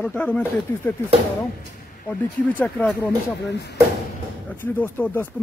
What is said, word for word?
टायरों में तैंतीस तैंतीस करा रहा हूँ और डिक्की भी चेक करा करो हमेशा फ्रेंड्स। एक्चुअली दोस्तों दस